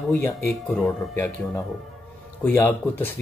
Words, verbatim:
हो या एक करोड़ रुपया क्यों ना हो, कोई आपको तस्वीर